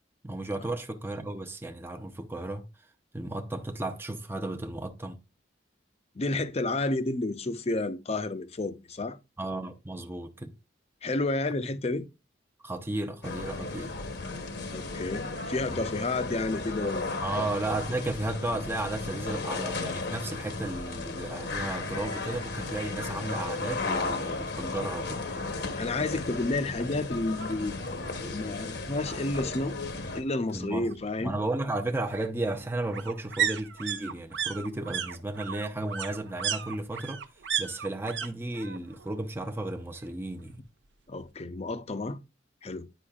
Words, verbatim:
هو مش يعتبرش في القاهرة أوي، بس يعني تعال نقول في القاهرة. المقطم تطلع تشوف هضبة المقطم. دي الحتة العالية دي اللي بتشوف فيها القاهرة من فوق دي، صح؟ اه مظبوط كده. حلوة يعني الحتة دي. خطيرة خطيرة خطيرة. اوكي، فيها كافيهات يعني كده و... اه لا، هتلاقي كافيهات بقى، هتلاقي قعدات لذيذة على يعني في نفس الحتة اللي بيبقى فيها تراب وكده، ممكن تلاقي ناس عاملة قعدات وبتأجرها وكده. انا عايزك تقول لي الحاجات اللي ما يعرفهاش الا شنو، الا المصريين، المصري، ما انا فاهم؟ بقول لك على فكره على الحاجات دي، بس احنا ما بنخرجش الخروجه دي كتير، يعني الخروجه دي تبقى بالنسبه لنا اللي هي حاجه مميزه بنعملها كل فتره. بس في العادي دي الخروجه مش هيعرفها غير المصريين يعني. اوكي، مقطمة. حلو.